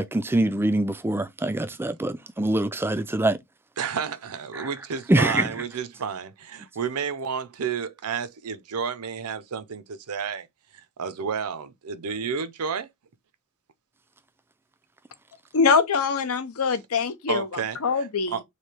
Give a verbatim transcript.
I continued reading before I got to that, but I'm a little excited tonight. Which is fine, which is fine. We may want to ask if Joy may have something to say as well. Do you, Joy? No, darling, I'm good. Thank you. Okay. I'm Kobe. Uh,